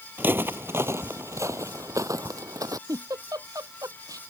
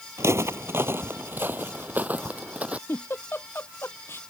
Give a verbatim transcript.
(no speech)